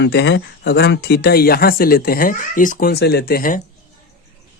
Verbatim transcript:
जानते हैं, अगर हम थीटा यहाँ से लेते हैं, इस कोण से लेते हैं